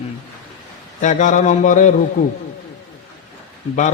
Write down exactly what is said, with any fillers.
এগারো নম্বরে রুকু, বারো